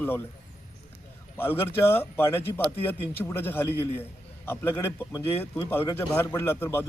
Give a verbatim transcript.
लावलं आहे. पालघरच्या पाण्याची पातळी या तीनशे फुटाच्या खाली गेली आहे. आपल्याकडे म्हणजे तुम्ही पालघरच्या बाहेर पडला तर बाजू